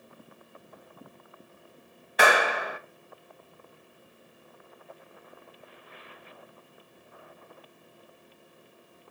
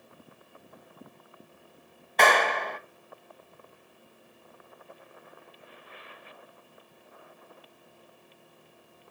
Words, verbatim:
(no speech)